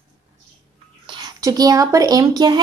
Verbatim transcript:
चूंकि यहाँ पर m क्या है,